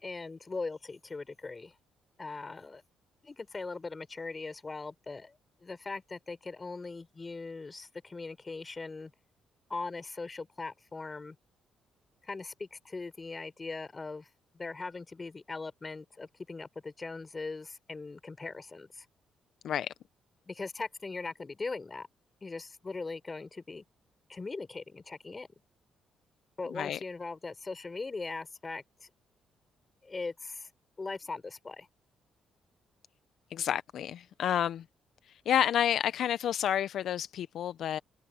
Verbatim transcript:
and loyalty to a degree. Uh, you could say a little bit of maturity as well, but the fact that they could only use the communication on a social platform kind of speaks to the idea of there having to be the element of keeping up with the Joneses and comparisons. Right. Because texting, you're not going to be doing that. You're just literally going to be communicating and checking in. But once Right. you involve that social media aspect, it's life's on display. Exactly. Um, yeah, and I I kind of feel sorry for those people, but